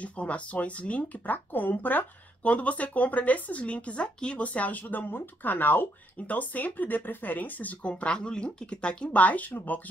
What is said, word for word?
de informações, link para compra. Quando você compra nesses links aqui, você ajuda muito o canal. Então, sempre dê preferências de comprar no link que tá aqui embaixo, no box de